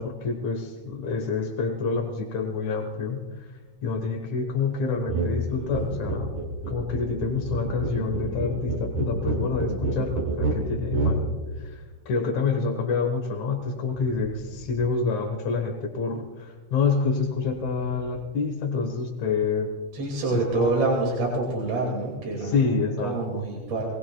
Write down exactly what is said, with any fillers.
porque pues ese espectro de la música es muy amplio y uno tiene que como que realmente disfrutar, o sea, como que si a ti te gusta una canción de tal artista, pues la puedes guardar y escucharla, o sea, que tiene de malo. Creo que también eso ha cambiado mucho, ¿no? Antes como que sí se, sí se juzgaba mucho a la gente por, no, es que usted escucha tal artista, entonces usted, Sí, sobre todo la música popular, ¿no? Que era sí, como exacto. muy para